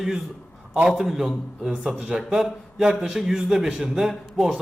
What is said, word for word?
yüz altı milyon satacaklar. Yaklaşık yüzde beşinde borsa